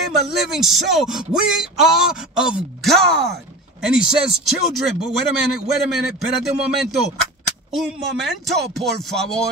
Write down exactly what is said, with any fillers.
a living soul. We are of God. And he says children. But wait a minute, wait a minute. Espérate un momento. Un momento, por favor.